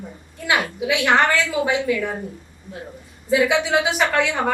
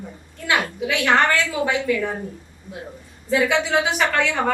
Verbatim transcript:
की नाही तुला ह्या वेळेत मोबाईल मिळणार नाही. बरोबर. जर का तुला तो सकाळी हवा